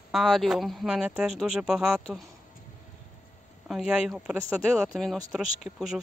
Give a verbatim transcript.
Аліум в мене теж дуже багато. Я його пересадила, то він ось трошки пожовтів.